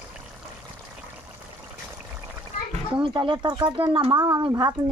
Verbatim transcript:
তুমি তাহলে তরকারিটা নামাও, আমি ভাত